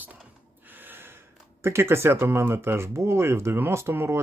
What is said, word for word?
Такі касети в мене теж були і в дев'яностому році.